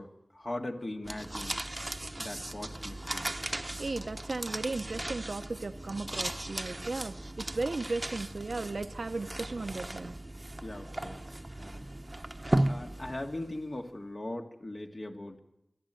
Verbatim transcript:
harder to imagine that past mistakes. Hey, that's a very interesting topic you've come across. Like, yeah, it's very interesting. So, yeah, let's have a discussion on that then. Yeah, okay. Uh, I have been thinking of a lot lately about